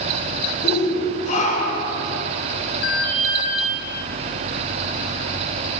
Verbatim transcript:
(no speech)